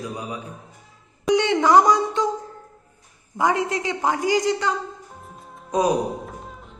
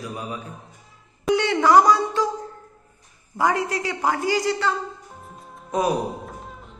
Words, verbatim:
বাবাকে বললে না মানতো, বাড়ি থেকে পালিয়ে যেতাম। ও